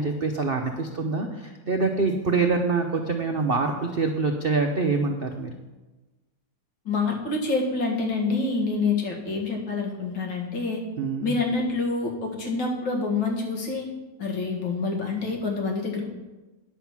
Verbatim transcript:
చెప్పేసి అలా అనిపిస్తుందా? లేదంటే ఇప్పుడేదన్నా కొంచెం ఏమైనా మార్పులు, చేర్పులొచ్చాయంటే ఏమంటారు మీరు? మార్పులు, చేర్పులంటేనండి నేను చె ఏం చెప్పాలనుకుంటున్నానంటే, హ్మ్. మీరన్నట్లు ఒక చిన్నప్పుడు ఆ బొమ్మను చూసి, అర్రే! బొమ్మలు బ అంటే కొంతమంది దగ్గర